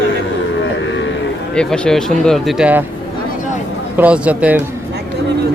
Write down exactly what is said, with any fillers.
এ পাশে সুন্দর দুইটা ক্রস জাতের